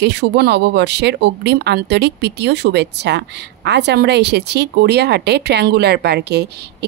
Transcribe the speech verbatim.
সকলকে শুভ নববর্ষের অগ্রিম আন্তরিক প্রীতি ও শুভেচ্ছা। আজ আমরা এসেছি গড়িয়াহাটে ট্রায়াঙ্গুলার পার্কে।